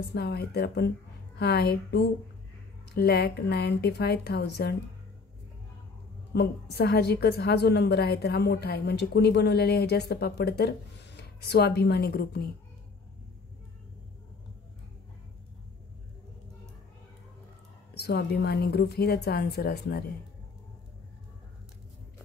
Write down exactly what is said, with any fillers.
नाव आहे तर आपण हा आहे to lakh ninety five thousand. मग साहजिकच हा जो नंबर आहे तर हा मोठा आहे, म्हणजे कुणी बनवलेले आहे जास्त पापड तर स्वाभिमानी ग्रुपनी. स्वाभिमानी ग्रुप हे त्याचा आन्सर असणार आहे.